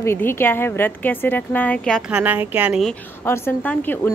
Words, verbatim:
विधि क्या है, व्रत कैसे रखना है, क्या खाना है क्या नहीं, और संतान की